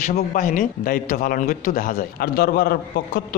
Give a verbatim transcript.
স্বেচ্ছাসেবক বাহিনী দায়িত্ব পালন করতে দেখা যায়। আর দরবার পক্ষ